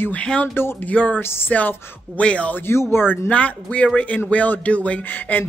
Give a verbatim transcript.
You handled yourself well. You were not weary in well-doing, and